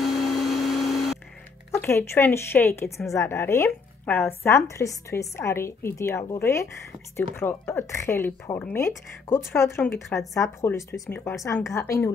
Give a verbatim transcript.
Okay, ჩვენი შეიკიც მზად არის. ზამთრისთვის არის იდეალური, ესეთი უფრო თხელი ფორმით. გულწრფელად რომ გითხრათ, ზაფხულისთვის მიყვარს ან გაყინული